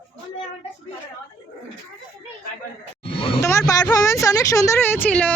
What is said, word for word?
তোমার পারফরমেন্স অনেক সুন্দর হয়েছিল।